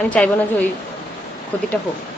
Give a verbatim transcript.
আমি চাইবো না যে ওই ক্ষতিটা হোক।